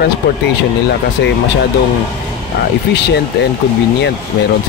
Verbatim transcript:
transportation nila kasi masyadong uh, efficient and convenient. Meron